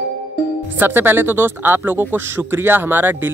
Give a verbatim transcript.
सबसे पहले तो दोस्त आप लोगों को शुक्रिया हमारा